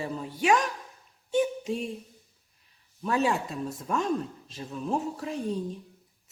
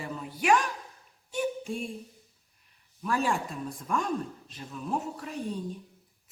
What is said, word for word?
Я і ти. Малята, ми з вами живемо в Україні.